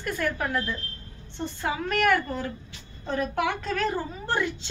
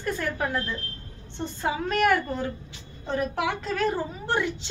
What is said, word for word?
Sale பண்ணது. So செம்மையா இருக்கு. ஒரு ஒரு பார்க்கவே ரொம்ப ரிச்